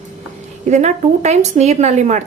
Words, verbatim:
ಇದನ್ನ two times ನೀರಿನಲ್ಲಿ ಮಾಡ್ತೀನಿ.